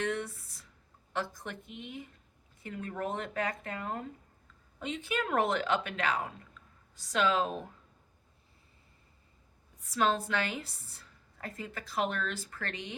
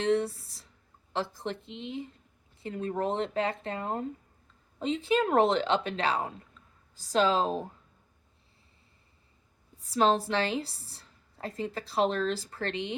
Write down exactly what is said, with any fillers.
is a clicky. Can we roll it back down? Oh, you can roll it up and down. So it smells nice. I think the color is pretty.